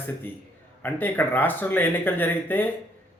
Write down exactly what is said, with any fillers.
పరిస్థితి. అంటే ఇక్కడ రాష్ట్రంలో ఎన్నికలు జరిగితే